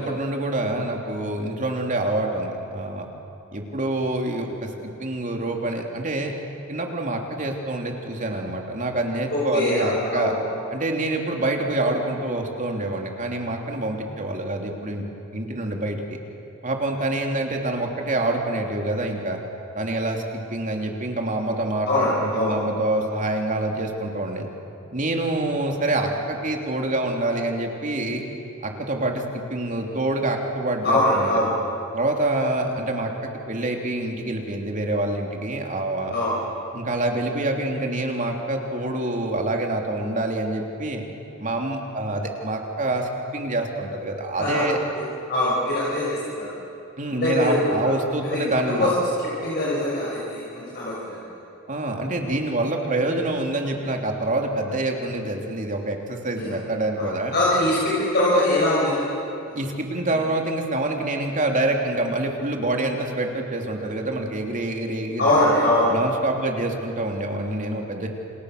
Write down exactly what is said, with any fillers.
చిన్నప్పటి నుండి గూడా నాకు ఇంట్లో నుండే అలవాటుంది. ఆహ్, ఎప్పుడో ఈ యొక్క స్కిప్పింగ్ రోప్ అనేది అంటే చిన్నప్పుడు మా అక్క చేస్తూ ఉండేది చూసాననమాట. నాకది ఓకే. నేర్చుకోవాలి. అక్క అంటే నేనెప్పుడు బయట పోయి ఆడుకుంటూ వస్తూ ఉండేవాడిని. కానీ మా అక్కని పంపించేవాళ్ళు గాదు ఎప్పుడు ఇన్ ఇంటి నుండి బయటికి. పాపం తనేందంటే తను ఒక్కటే ఆడుకునేటివి గదా! ఇంకా. తను ఇలా స్కిప్పింగ్ అని జెప్పి ఇంకా మా అమ్మతో అవునండి. మాట్లాడుకుంటూ, మా అవును. అమ్మతో సహాయంగా అలా చేసుకుంటూ ఉండేది. నేను సరే అక్కకి తోడుగా ఉండాలి అని జెప్పి అక్కతో పాటు స్కిప్పింగ్ తోడుగా అక్కతో పాటు చేస్తూ అవునండి. ఉండేది. అవును. తర్వాత అంటే మా అక్కకి పెళ్లయిపోయి ఇంటికెళ్ళిపోయింది వేరే వాళ్ళ ఇంటికి. ఆహ్, అవును. ఇంకా అలా వెళ్ళిపోయాక ఇంక నేను మా అక్క తోడు అలాగే నాతో ఉండాలి అని జెప్పి మా అమ్ ఆహ్, అదే మా అక్క స్కిప్పింగ్ చేస్తూ ఉంటది గదా! అదే ఆహా! ఓకే. ఆ! మీరదే చేస్తున్నారు. హ్మ్. అంటే నేను ఆ మీరు ఆ అంటే వస్తువుతోనే దాన్ని మ ఎందుకోసం స్కిప్పింగ్ నిజంగా ఇది మంచి ఆలోచనండి. ఆ! అంటే దీని వల్ల ప్రయోజనం ఉందని జెప్పి నాకు ఆ తర్వాత పెద్దయ్యాక నుండి తెలిసింది. ఇది ఒక ఎక్సర్‌సైజ్ నిజం. మెథడ్ అని ఆ! గూడా. తర్వాత ఈ స్కిప్పింగ్ తర్వాత ఎలా ఉంది? ఈ స్కిప్పింగ్ తర్వాత ఇంక 7కి నేనింకా డైరెక్ట్ ఇంకా మళ్ళీ ఫుల్ బాడీ అంతా స్వెట్ వచ్చేసి ఉంటది గదా! మనకి ఎగిరి, ఎగిరి, ఎగిరి అవునండి. అవును. నాన్ స్టాప్‌గా జేసుకుంటా ఉండేవాడిని నేను పెద్ద